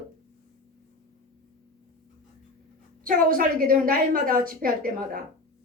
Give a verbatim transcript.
제가 오살리게 되면 날마다 집회할 때마다